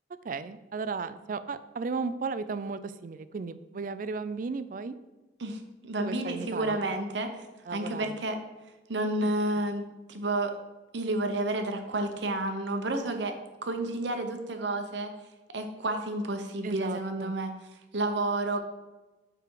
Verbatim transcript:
Okay, allora siamo a avremo un po' la vita molto simile, quindi vogliamo avere bambini poi? O vuoi stare Bambini separati sicuramente, a anche lavorare? perché non tipo io li vorrei avere tra qualche anno, però so che conciliare tutte cose è quasi impossibile secondo Esatto. me. Lavoro